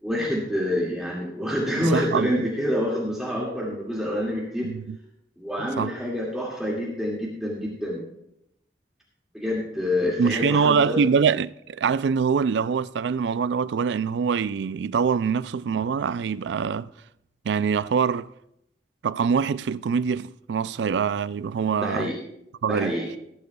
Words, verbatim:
واخد يعني واخد واخد مساحة أكبر. ترند كده، واخد مساحة أكبر من الجزء الأولاني بكتير، إمم، وعامل صح. حاجة تحفة جدًا، جدًا، جدًا. بجد إفيهات المشكلة إن هو دلوقتي محمدة. بدأ، عارف إن هو اللي هو استغل الموضوع دوّة وبدأ إن هو ي- يطور من نفسه في الموضوع ده، هيبقى يعني يعتبر رقم واحد في الكوميديا في مصر، هيبقى يبقى هو ده حقيقي، ده الفترة دي. حقيقي.